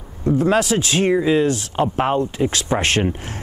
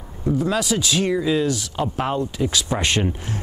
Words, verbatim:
The message here is about expression.